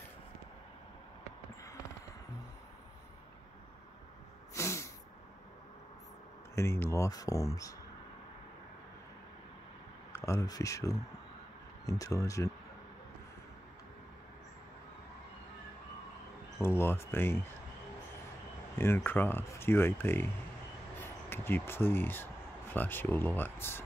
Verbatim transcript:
Any life forms, artificial, intelligent, or life beings in a craft U A P, could you please flash your lights?